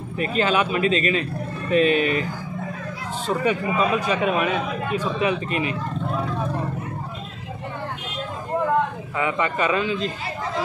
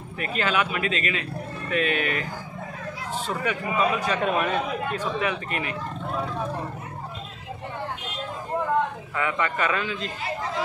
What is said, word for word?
तो की हालात मंडी दे गए ने तो सूरत मुकम्मल चेक करवाने कि सूरत हालत की नहीं पैक कर रहे हैं जी।